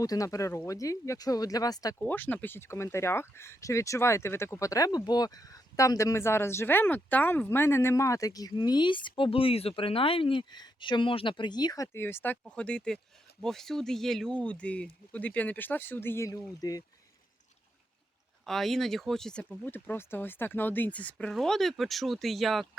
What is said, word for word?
бути на природі. Якщо для вас також, напишіть в коментарях, що відчуваєте ви таку потребу, бо там, де ми зараз живемо, там в мене нема таких місць поблизу, принаймні, що можна приїхати і ось так походити, бо всюди є люди. Куди б я не пішла, всюди є люди. А іноді хочеться побути просто ось так наодинці з природою, почути, як